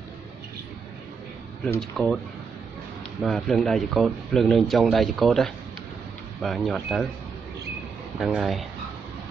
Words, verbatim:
phượng chỉ cột và phượng đây chỉ cột phượng nương trong đây chỉ cột á và nhọt tới đang ngày